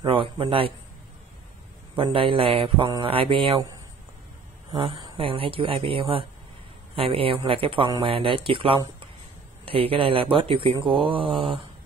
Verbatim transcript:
Rồi bên đây, bên đây là phần i pê lờ ha, các bạn thấy chữ i pê lờ ha. i pê lờ là cái phần mà để triệt lông, thì cái đây là bớt điều khiển của